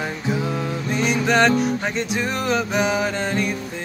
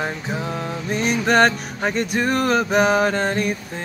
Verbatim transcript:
I'm coming back, I could do about anything.